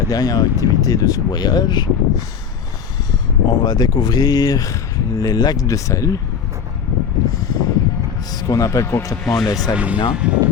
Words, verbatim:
La dernière activité de ce voyage, on va découvrir les lacs de sel, ce qu'on appelle concrètement les salinas,